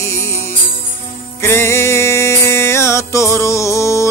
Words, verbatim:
Creator